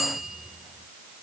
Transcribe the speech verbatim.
(no speech)